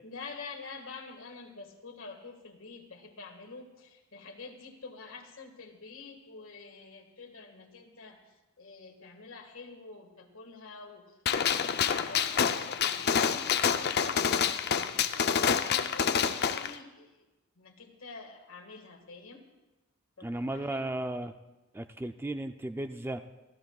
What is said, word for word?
لا لا لا، بعمل انا البسكوت على طول في البيت، بحب اعمله. الحاجات دي بتبقى احسن في البيت، وبتقدر انك انت آه، تعملها حلو وتاكلها و- وبتبقى سهله قوي انك انت اعملها، فاهم؟ انا فكنت مرة بحب. اكلتيني انت بيتزا